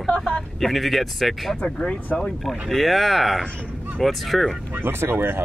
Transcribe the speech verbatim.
Even if you get sick. That's a great selling point. Yeah. Well, it's true. Looks like a warehouse.